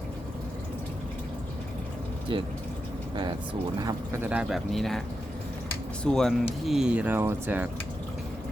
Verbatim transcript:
เจ็ดแปดศูนย์นะครับก็จะได้แบบนี้นะฮะส่วนที่เราจะ